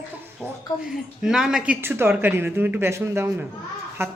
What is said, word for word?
না না কিচ্ছু তরকারি না, তুমি একটু বেসন দাও না।